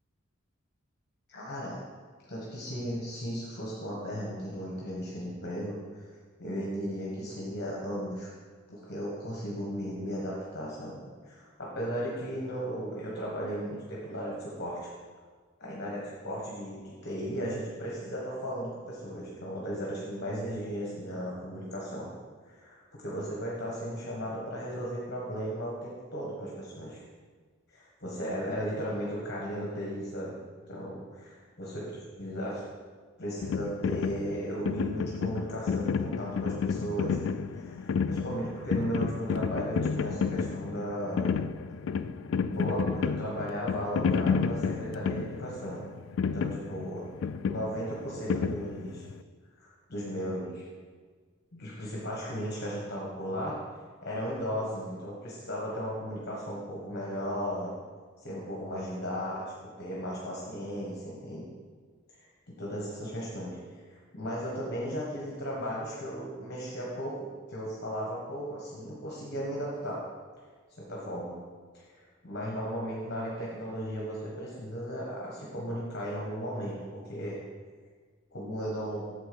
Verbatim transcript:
Cara, tanto que se, se isso fosse uma pergunta de uma entrevista de emprego, eu diria que seria ambos, porque eu consigo me, me adaptar, sabe? Apesar de que no, eu trabalhei muito tempo na área de suporte. Aí na área de suporte de, de T I, a gente precisa estar falando com pessoas. É uma das áreas que mais exigem, assim, a comunicação. Porque você vai estar sendo chamado para resolver problema o tempo todo para as pessoas. Você é, é literalmente o carinha do T I, sabe? Então, você precisa, precisa ter o mínimo de comunicação e contato com as pessoas. Principalmente porque no meu último trabalho eu tinha essa questão da. Bom, eu trabalhava alocado na Secretaria de Educação. Então, tipo, noventa por cento dos, dos meus, dos principais clientes que a gente tava por lá eram idosos. Então, eu precisava ter uma comunicação um pouco melhor, ser um pouco mais didático, ter mais paciência, entende? De todas essas questões. Mas eu também já tive trabalhos que eu mexia pouco, que eu falava pouco, assim, eu conseguia me adaptar, de certa forma. Mas normalmente na área de tecnologia você precisa ah, se comunicar em algum momento, porque como eu não